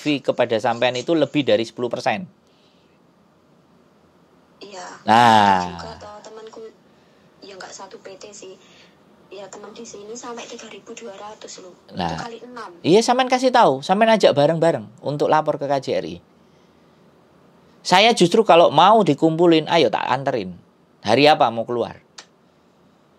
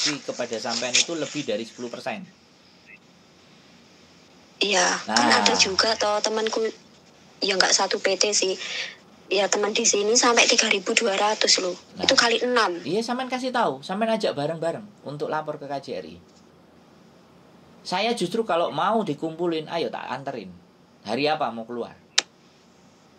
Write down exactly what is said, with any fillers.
kepada sampean itu lebih dari sepuluh persen. Iya, nah. Ada juga toh temanku, ya nggak satu P T sih. Ya teman di sini sampai tiga ribu dua ratus loh. Nah. Itu kali enam. Iya, sampean kasih tahu, sampean ajak bareng-bareng untuk lapor ke K J R I. Saya justru kalau mau dikumpulin, ayo tak anterin. Hari apa mau keluar?